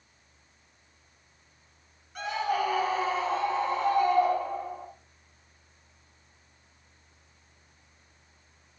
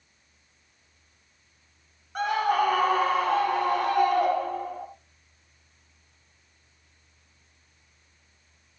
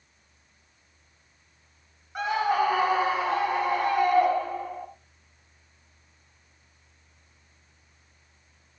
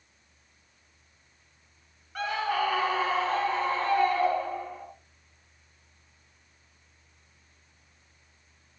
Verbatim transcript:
(no speech)